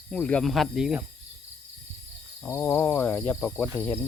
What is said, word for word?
งูเหลือมหัดดีเลยโอ้ยอย่าปรากฏให้เห็น